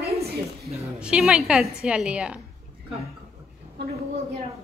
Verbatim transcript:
She might cut Alia. Come, come.